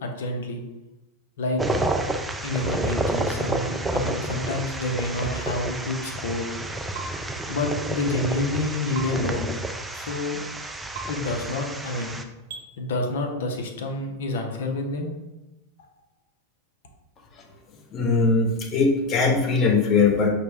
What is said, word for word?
urgently, like in our vehicles. Uh, sometimes they may not have good score, but they genuinely need a loan. So it does not, I mean, it does not, the system is unfair with them. Mm, it can feel unfair, but